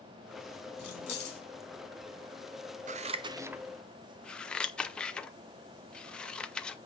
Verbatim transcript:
(no speech)